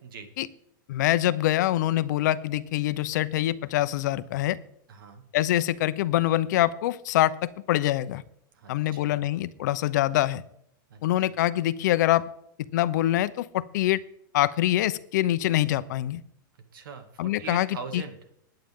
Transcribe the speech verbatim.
जी। कि मैं जब गया उन्होंने बोला कि देखिए ये जो सेट है ये पचास हज़ार का है। हाँ। ऐसे-ऐसे करके बन-बन के आपको साठ तक पे पड़ जाएगा। हमने बोला अच्छा। नहीं ये थोड़ा-सा ज़्यादा है। उन्होंने कहा कि देखिए अगर आप इतना बोल रहे हैं तो अड़तालीस आखिरी है इसके नीचे नहीं जा पाएँगे। अच्छा, हमने कहा कि ठीक फ़ोर्टी एट थाउज़ेंड?